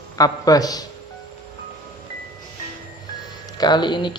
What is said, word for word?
Abbas. Kali ini